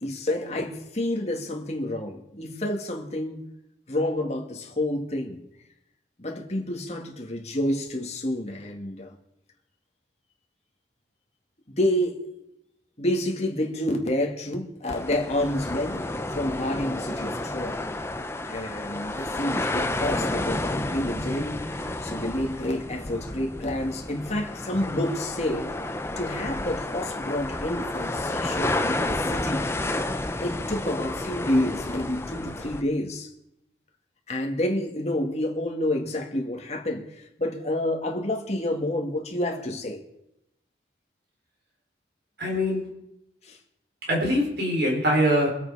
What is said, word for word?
He said, I feel there's something wrong. He felt something wrong about this whole thing. But the people started to rejoice too soon, and uh, they basically withdrew their troop, uh, their arms men from guarding the city of Troy. And the Phoenix were forced to bring it in, so they made great efforts, great plans. In fact, some books say to have that horse brought in from Sasha into the city, it took about a few days, maybe two to three days. And then, you know, we all know exactly what happened. But uh, I would love to hear more on what you have to say. I mean, I believe the entire